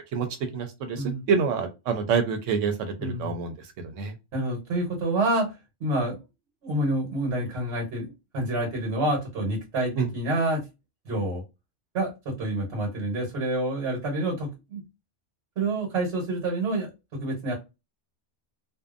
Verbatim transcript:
気持ち的なストレスっうん。ていうのは、あの、だいぶ軽減されてるとはうん。思うんですけどね。なるほど。ということは、今、主に問題に考えて感じられているのは、ちょっと肉体うん。的な疲労がちょっと今溜まってるんで、それをやるためのとくそれを解消するためのや特別な